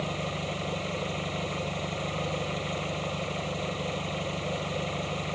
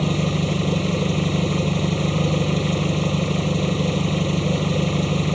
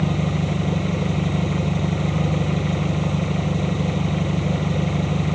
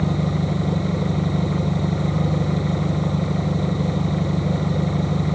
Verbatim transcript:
(no speech)